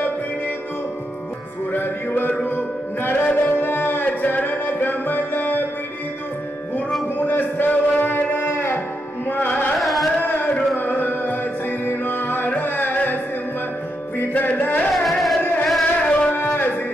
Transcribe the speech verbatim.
ಸುರದಿವರು ನರದಲ್ಲ ಚರಣ ಕಮಲ ಬಿಡಿದು ಗುರು ಗುಣಸ್ತವನ ಮಾಡೋ ಶ್ರೀ ನರಸಿಂಹ ವಿಠಲ